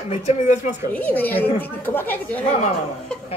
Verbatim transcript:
めっちゃ目指しますから。いいね、いや、細かいこと言わない。まあまあまあまあ。